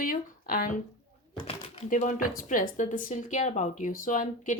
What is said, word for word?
you and they want to express that they still care about you. So I'm getting